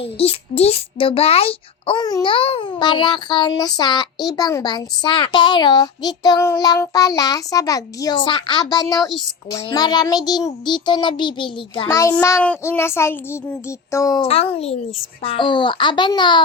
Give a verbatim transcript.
Is this Dubai? Oh no! Para ka na sa ibang bansa. Pero, dito lang pala sa Baguio. Sa Abanao Square. Marami din dito nabibili guys. May mang inasal din dito. Ang linis pa. Oh, Abanao.